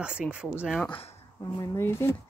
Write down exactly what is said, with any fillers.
Nothing falls out when we're moving.